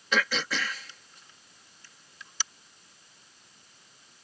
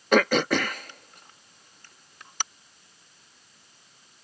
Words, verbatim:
(no speech)